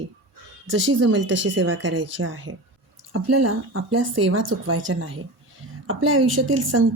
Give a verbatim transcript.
जशी जमेल तशी सेवा करायची आहे. आपल्याला आपल्या सेवा चुकवायच्या नाही. आपल्या आयुष्यातील संक